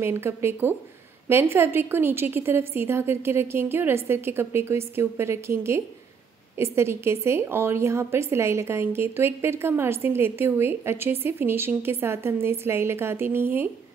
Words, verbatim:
Main कपड़े को main fabric को नीचे की तरफ सीधा करके रखेंगे और अस्तर के कपड़े को इसके ऊपर रखेंगे इस तरीके से और यहाँ पर सिलाई लगाएंगे। तो एक पैर का मार्जिन लेते हुए अच्छे से फिनिशिंग के साथ हमने सिलाई लगा देनी है।